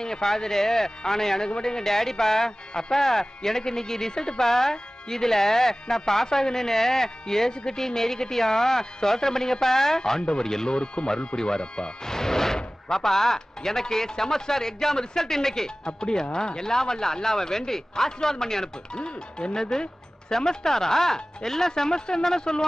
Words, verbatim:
எங்க ஃபாதரு. ஆனா எனக்கு மட்டும் எங்க டேடிப்பா. அப்பா எனக்கு இன்னைக்கு ரிசல்ட்ப்பா. இதுல நான் பாஸ் ஆகணும்னு ஏசு கட்டி மேரி கட்டியும் சோத்திரம் பண்ணீங்கப்பா. ஆண்டவர் எல்லோருக்கும் அருள் புரிவாரப்பா. பாப்பா எனக்கு செமஸ்டர் எக்ஸாம் ரிசல்ட் இன்னைக்கு. அப்படியா? எல்லாம் வல்ல அல்லாஹ்வை வேண்டி ஆசீர்வாதம் பண்ணி அனுப்பு. என்னது செமஸ்டரா? எல்லாம் செமஸ்டர் தானே சொல்லுவாங்க.